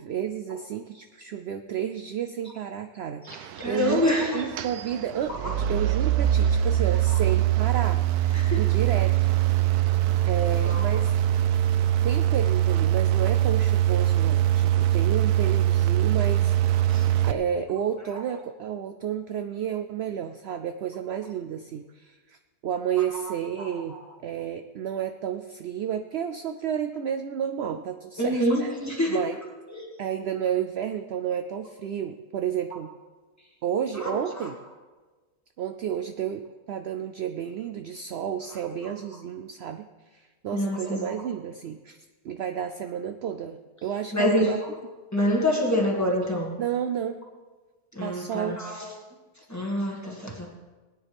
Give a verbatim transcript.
Vezes, assim, que, tipo, choveu três dias sem parar, cara. Eu Caramba! nunca fiz na vida. Eu, eu juro pra ti, tipo assim, ó, sem parar. Tipo, direto. É, mas tem um período ali, mas não é tão chuvoso, não. Tipo, tem um períodozinho, mas é, o outono, é, o outono pra mim é o melhor, sabe? É a coisa mais linda, assim. O amanhecer é, não é tão frio, é porque eu sou friorenta mesmo, normal, tá tudo certo. Uhum. Mas ainda não é o inverno, então não é tão frio. Por exemplo, hoje, ontem, ontem e hoje deu, tá dando um dia bem lindo de sol, o céu bem azulzinho, sabe? Nossa, Nossa. coisa mais linda, assim. E vai dar a semana toda. Eu acho que é Mas, o melhor. mas não tá chovendo agora, então? Não, não. Tá Ah, tá. sol. Ah, tá, tá, tá.